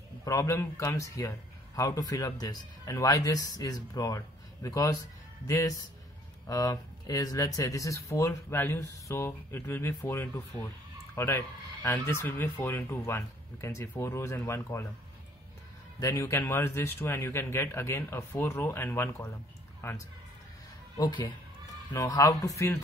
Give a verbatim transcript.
problem comes here, how to fill up this and why this is broad, because this uh, is, let's say this is four values, so it will be four into four, alright, and this will be four into one. You can see four rows and one column. Then you can merge these two and you can get again a four row and one column answer. Okay, now how to fill